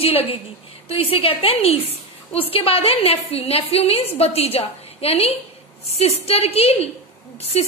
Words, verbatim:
लगेगी, तो इसे कहते हैं नीस। उसके बाद है नेफ्यू। नेफ्यू मीन्स भतीजा, यानी सिस्टर की